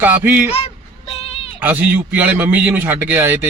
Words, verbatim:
ਕਾਫੀ ਅਸੀਂ ਯੂਪੀ ਵਾਲੇ ਮੰਮੀ ਜੀ ਨੂੰ ਛੱਡ ਕੇ ਆਏ ਤੇ